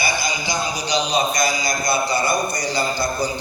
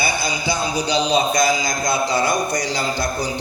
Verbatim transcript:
an ta'budallah ka'annaka tarahu fa illam takun